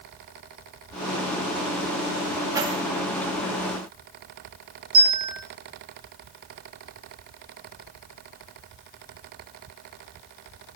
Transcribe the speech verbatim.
(no speech)